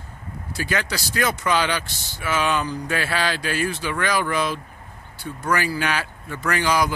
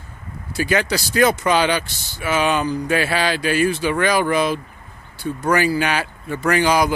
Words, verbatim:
To get the steel products, um, they had they used the railroad to bring that to bring all the